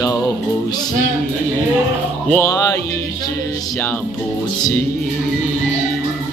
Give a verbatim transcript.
游戏，我一直想不起。